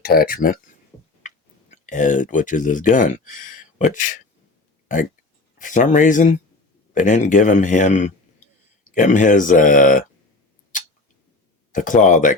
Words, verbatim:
attachment, uh, which is his gun, which I, for some reason, they didn't give him him, give him his, uh, the claw that